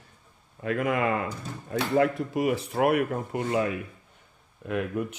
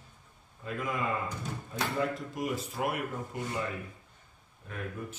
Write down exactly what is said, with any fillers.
I'm gonna, I like to put a straw. You can put like a good